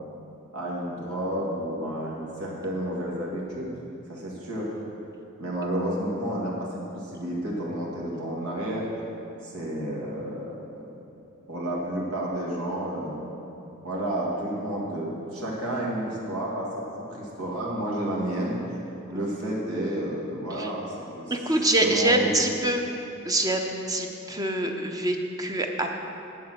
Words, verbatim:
à une drogue ou à une certaine mauvaise habitude, ça c'est sûr. Mais malheureusement, on n'a pas cette possibilité de remonter le temps en arrière. C'est euh, pour la plupart des gens, euh, voilà, tout le monde, euh, chacun a une histoire, a sa propre histoire. Moi, j'ai la mienne. Le fait est, euh, voilà, c'est Écoute, j'ai j'ai un petit souvent. peu, j'ai un petit peu vécu